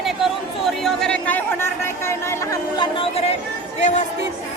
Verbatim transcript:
जेणेकरून चोरी वगैरे काय होणार नाही, काय नाही, लहान मुलांना वगैरे व्यवस्थित